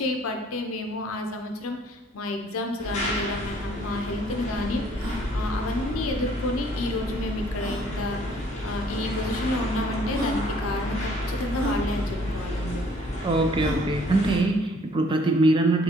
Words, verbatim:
చేపట్టే మేము ఆ సంవత్సరం మా ఎగ్జామ్స్ గానీ, లేదా మన మా హెల్త్‌ని గానీ ఆహ్, అవన్నీ ఎదుర్కొని ఈరోజు మేము ఇక్కడ ఇంత ఆహ్, ఈ పొజిషన్‌లో ఉన్నామంటే దానికి కారణం ఖచ్చితంగా వాళ్ళే అని చెప్పుకోవాలండి. ఓకే. ఓకే. అంటే ఇప్పుడు ప్రతి మీరన్నట్టు